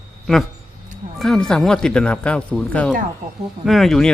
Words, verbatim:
นะข้าวที่สามงวดติดนะครับเก้าศูนย์เก้าเก้าหกหกอยู่นี่